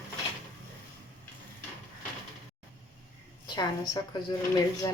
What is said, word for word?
छान असा खजूर मेल्ट झाला.